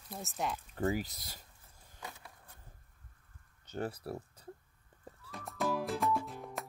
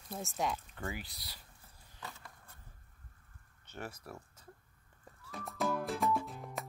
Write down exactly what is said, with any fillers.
What's that? Grease. Just a